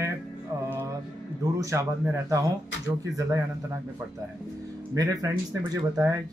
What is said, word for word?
मैं धुरू शाहबाद में रहता हूँ, जो कि ज़िला अनंतनाग में पड़ता है। मेरे फ्रेंड्स ने मुझे बताया